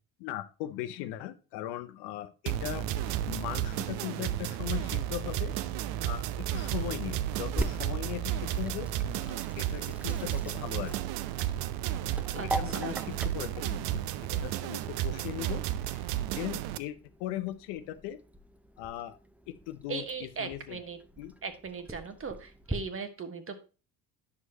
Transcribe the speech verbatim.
না, খুব বেশি না। কারণ আ এটা মাংসটা কিন্তু একটা সময় সিদ্ধ হবে। আ একটু সময় নিয়ে। যত সময় নিয়ে সিদ্ধ হবে, এটার টেক্সচারটা তত ভালো আসবে। এখানে আচ্ছা। আমি আরেকটু করে ফেলবো। এটা একটু কষিয়ে নিব। দেন এরপরে হচ্ছে এটাতে আ একটু এই দুধ, এই এক কিশমিশ মিনিট, ই এক মিনিট জানো তো? এই মানে তুমি তো